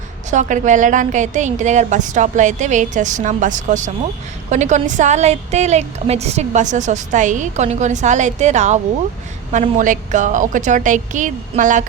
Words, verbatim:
So అక్కడికి వెళ్ళడానికి అయితే ఇంటి దగ్గర బస్ స్టాప్లో అయితే వెయిట్ చేస్తున్నాం బస్ కోసము. కొన్ని కొన్నిసార్లు అయితే లైక్ మెజెస్టిక్ బస్సెస్ వస్తాయి, కొన్ని కొన్నిసార్లు అయితే రావు. మనము లైక్ ఒక చోట ఎక్కి మళ్ళీ